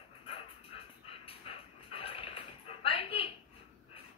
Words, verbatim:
బయటికి